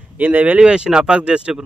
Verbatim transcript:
இந்த எலிவேஷன் அப்பாக்கு ஜஸ்ட்